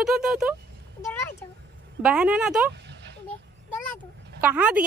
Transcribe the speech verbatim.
तो तो तो बाहन है ना तो कहाँ दिया?